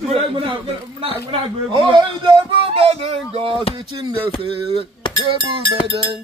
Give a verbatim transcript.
Oh, the Buddha God, it's in the field. The Buddha